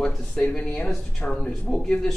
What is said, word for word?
What the state of Indiana has determined is we'll give this